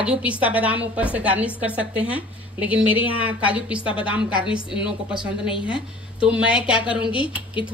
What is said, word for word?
काजू पिस्ता बादाम ऊपर से गार्निश कर सकते हैं, लेकिन मेरे यहाँ काजू पिस्ता बादाम गार्निश इन लोगों को पसंद नहीं है, तो मैं क्या करूंगी कि